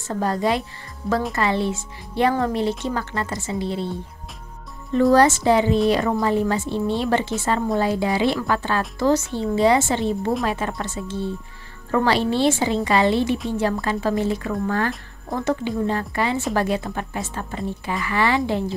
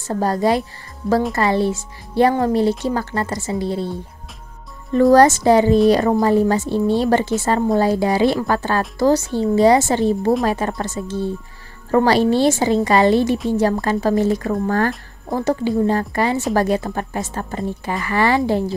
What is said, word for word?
sebagai bengkalis yang memiliki makna tersendiri. Luas dari rumah limas ini berkisar mulai dari empat ratus hingga seribu meter persegi. Rumah ini seringkali dipinjamkan pemilik rumah untuk digunakan sebagai tempat pesta pernikahan dan juga